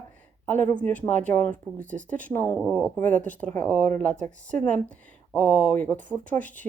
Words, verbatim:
ale również ma działalność publicystyczną, opowiada też trochę o relacjach z synem, o jego twórczości.